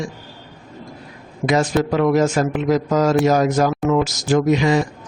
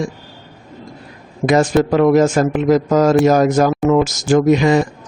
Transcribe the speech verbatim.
gas paper हो गया, sample paper या एग्ज़ाम नोट्स जो भी हैं